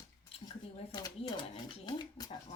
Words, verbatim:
It could be with a Leo energy. We've got